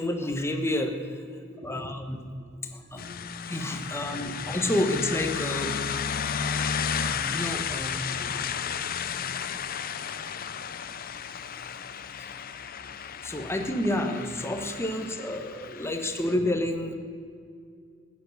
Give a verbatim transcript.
human behavior. Um, um, Also, it's like uh, you know. Um, so I think, yeah, soft skills uh, like storytelling